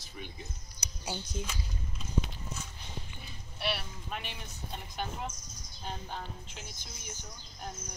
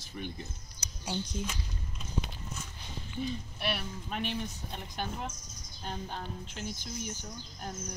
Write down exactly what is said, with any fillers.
It's really good. Thank you. Um, my name is Alexandra, and I'm twenty-two years old, and